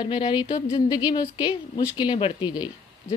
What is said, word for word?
में रह रही तो ज़िंदगी में उसके मुश्किलें बढ़ती गई।